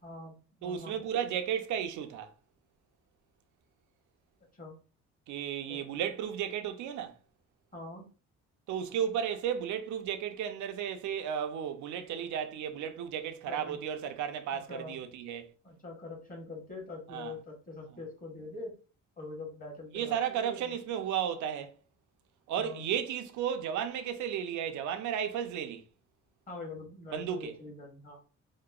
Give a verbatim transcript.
तो उसमें पूरा जैकेट्स का इशू था। अच्छा। कि ये बुलेट प्रूफ जैकेट होती है ना, हाँ, तो उसके ऊपर ऐसे बुलेट प्रूफ जैकेट के अंदर से ऐसे वो बुलेट चली जाती है, बुलेट प्रूफ जैकेट्स खराब होती है और सरकार ने पास कर दी होती है। अच्छा, करप्शन करके ताकि हाँ, सस्ते सस्ते इसको दे दे और वो जब बैटल, ये सारा करप्शन इसमें हुआ होता है। और हाँ, ये चीज को जवान में कैसे ले लिया है, जवान में राइफल्स ले ली, हाँ, बंदूकें, हाँ,